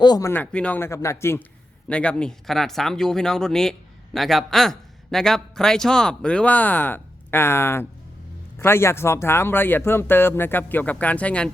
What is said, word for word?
โอ้มันหนักพี่น้องนะครับหนักจริงนะครับนี่ขนาด สามยู พี่น้องรุ่นนี้นะครับอ่ะนะครับใครชอบหรือว่าอ่าใครอยากสอบถามรายละเอียดเพิ่มเติมนะครับเกี่ยวกับการใช้งาน